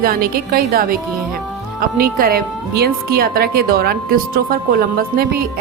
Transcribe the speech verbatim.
जाने के कई दावे किए हैं। अपनी कैरेबियंस की यात्रा के दौरान क्रिस्टोफर कोलंबस ने भी